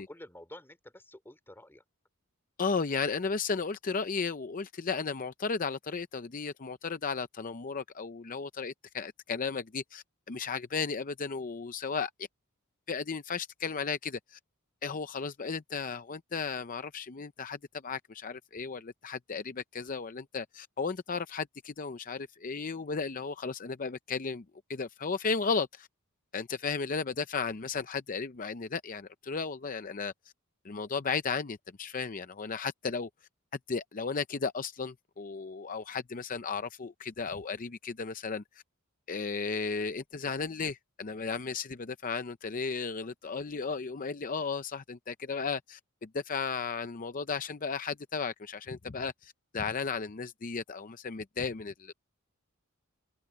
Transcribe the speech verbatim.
كل الموضوع إن أنت بس قُلت رأيك. آه، يعني أنا بس أنا قُلت رأيي وقُلت لأ، أنا مُعترض على طريقتك ديّة ومُعترض على تنمُّرك أو اللي هو طريقة ك كلامك دي مش عاجباني أبدًا وسواء يعني الفئة دي ما ينفعش تتكلّم عليها كده. إيه هو خلاص بقى أنت هو أنت ما أعرفش مين أنت حد تبعك مش عارف إيه والّا أنت حد قريبك كذا والّا أنت هو أنت تعرف حد كده ومش عارف إيه، وبدأ اللي هو خلاص أنا بقى باتكلّم وكده، فهو فِهِم غلط. يعني أنت فاهم اللي أنا بادافع عن مثلًا حد قريب مع إن لأ، يعني قُلت له: "لأ والله يعني أنا الموضوع بعيد عني، أنت مش فاهم يعني هو أنا حتى لو حد لو أنا كده أصلًا و أو حد مثلًا أعرفه كده أو قريبي كده مثلًا آآ أنت زعلان ليه؟ أنا يا عم يا سيدي بادافع عنه، أنت ليه غلطت؟ قال لي آه، يقوم قايل لي آه، آه صح، ده أنت كده بقى بتدافع عن الموضوع ده عشان بقى حد تبعك، مش عشان أنت بقى زعلان على الناس ديّة أو مثلًا متضايق من ال"